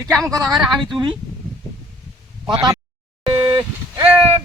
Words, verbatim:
কেমন কথা করে আমি তুমি কথা